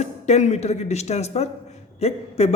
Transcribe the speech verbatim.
ten metre की distance पर एक पेबर